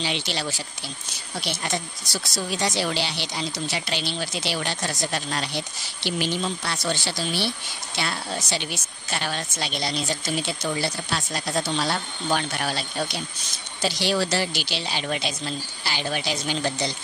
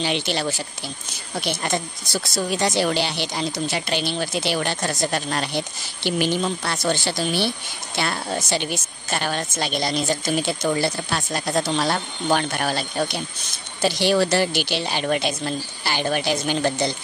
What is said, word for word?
Penalty लागू शकते. Okay, आता सुखसुविधाच एवढे आहेत आणि तुमच्या ट्रेनिंगवरती ते एवढा खर्च करणार आहेत की मिनिमम पाच वर्ष तुम्ही त्या सर्व्हिस करावाच लागेल आणि जर तुम्ही ते तोडलं तर पाच लाखाचा तुम्हाला बॉन्ड भरावा लागेल. ओके, तर हे होतं डिटेल्ड ॲडव्हर्टाइजमेंट ॲडव्हर्टाइजमेंटबद्दल.